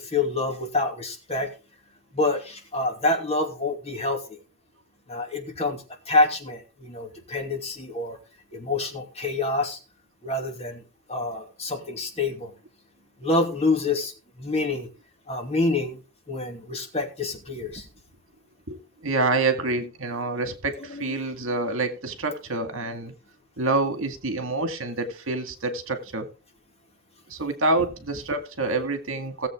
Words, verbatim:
feel love without respect, but uh, that love won't be healthy. Uh, it becomes attachment, you know, dependency or emotional chaos rather than uh, something stable. Love loses meaning, uh, meaning when respect disappears. Yeah, I agree. You know, respect feels uh, like the structure, and love is the emotion that fills that structure. So without the structure, everything co-